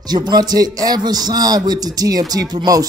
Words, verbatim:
Javante ever signed with the T M T promotion.